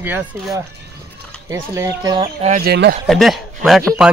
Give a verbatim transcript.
गया सीगा इसलिए कि जिन मैं